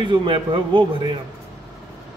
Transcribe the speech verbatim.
जो मैप है वो भरें आप।